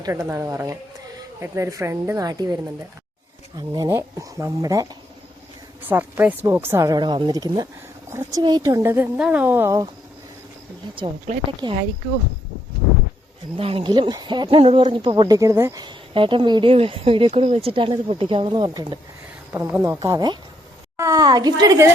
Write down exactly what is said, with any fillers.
ണ്ടെന്നാണ് പറഞ്ഞത്. ഏട്ടനൊരു ഫ്രണ്ട് നാട്ടിൽ വരുന്നുണ്ട്. അങ്ങനെ നമ്മുടെ സർപ്രൈസ് ബോക്സാണ് ഇവിടെ വന്നിരിക്കുന്നത്. കുറച്ച് വെയിറ്റ് ഉണ്ട്. അത് എന്താണോ നല്ല ചോക്ലേറ്റൊക്കെ ആയിരിക്കുമോ എന്താണെങ്കിലും ഏട്ടനോട് പറഞ്ഞിപ്പോൾ പൊട്ടിക്കരുത്, ഏട്ടൻ വീഡിയോ വീഡിയോ കോൾ വെച്ചിട്ടാണ് ഇത് പൊട്ടിക്കാവുള്ളതെന്ന് പറഞ്ഞിട്ടുണ്ട്. അപ്പോൾ നമുക്ക് നോക്കാവേ. ആ ഗിഫ്റ്റ് എടുക്കുക.